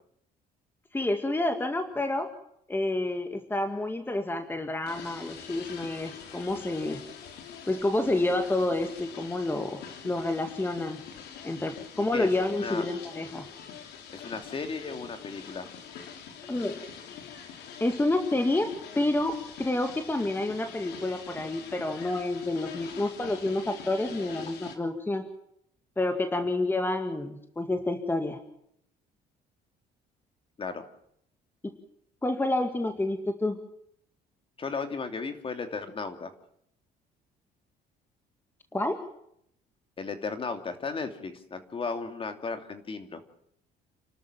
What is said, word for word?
Sí, es subida de tono, pero eh, está muy interesante el drama, los chismes, cómo se, pues cómo se lleva todo esto y cómo lo, lo relacionan entre, cómo lo ¿Es llevan en su una, vida en pareja. es una serie o una película? Es una serie, pero creo que también hay una película por ahí, pero no es de los mismos, con los mismos actores ni de la misma producción, pero que también llevan pues esta historia. Claro. ¿Y cuál fue la última que viste tú? Yo la última que vi fue El Eternauta. ¿Cuál? El Eternauta, está en Netflix, actúa un actor argentino.